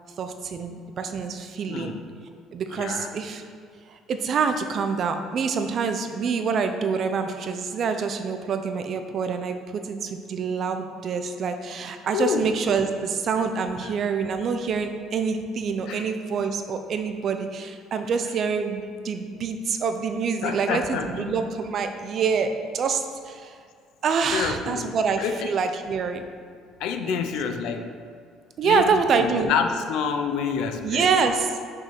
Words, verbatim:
thoughts in the person is feeling. Because if it's hard to calm down. Me sometimes me what I do whenever I'm stressed, is I just you know plug in my earpod and I put it to the loudest. Like I just make sure it's the sound I'm hearing. I'm not hearing anything or any voice or anybody. I'm just hearing the beats of the music. Like let it block my ear. Just ah, that's Seriously. what I feel like hearing. Are you damn serious? Like, Yeah, that's what I do. loud song when you are stressed. Yes.